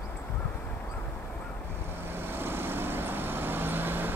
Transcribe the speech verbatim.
(no speech)